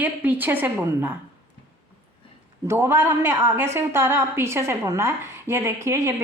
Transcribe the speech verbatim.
ये पीछे से बुनना, दो बार हमने आगे से उतारा, अब पीछे से बुनना है। ये देखिए ये